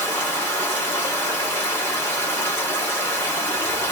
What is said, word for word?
(no speech)